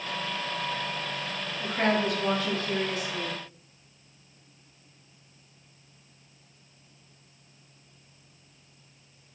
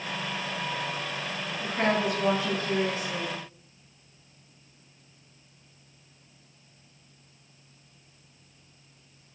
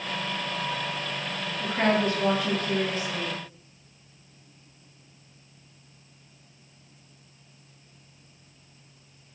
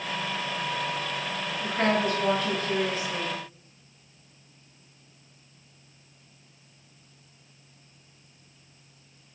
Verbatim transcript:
The crowd was watching curiously.